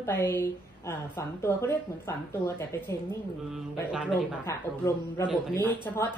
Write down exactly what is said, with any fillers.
ไปฝังตัวเขาเรียกเหมือนฝังตัวแต่ไปเทรนนิ่งไปอบรมค่ะอบรมระบบนี้เฉพาะ